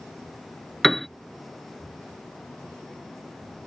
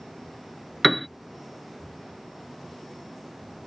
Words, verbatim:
(no speech)